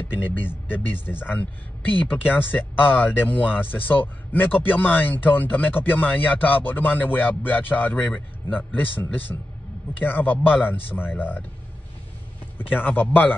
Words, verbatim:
in the, biz the business. And people can say all them want say. So make up your mind, Tonto. Make up your mind. You talk about the man we are, we are charged. No, listen, listen. We can't have a balance, my lord. We can't have a balance.